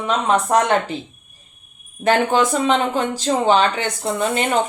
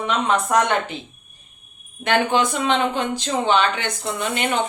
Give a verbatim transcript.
Masala tea. దానికోసం మనం కొంచెం వాటర్ వేసుకుందాం. నేను